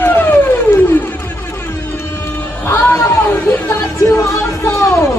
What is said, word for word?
Oh, we got you also.